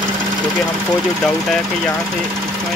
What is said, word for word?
क्योंकि हमको जो डाउट है कि यहाँ से इसमें